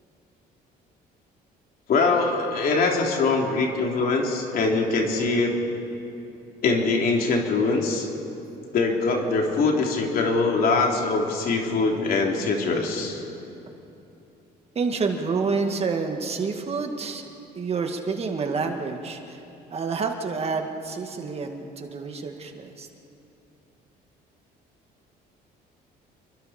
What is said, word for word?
Well, it has a strong Greek influence, and you can see it in the ancient ruins. Their, cu- their food is incredible, lots of seafood and citrus. Ancient ruins and seafood? You're speaking my language. I'll have to add Sicilian to the research list.